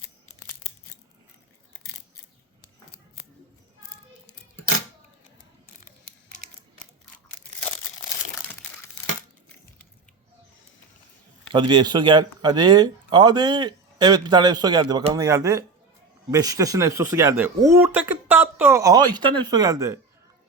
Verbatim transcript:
Hadi bir Efso gel. Hadi. Hadi. Evet, bir tane Efso geldi. Bakalım ne geldi? Beşiktaş'ın Efso'su geldi. Uuu takıt tatto. Aa iki tane Efso geldi.